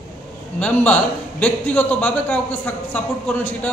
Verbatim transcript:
member ব্যক্তিগতভাবে কাউকে support করেন সেটা